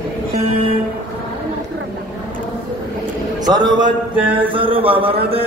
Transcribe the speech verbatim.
सर्वज्ञ सर्ववरदे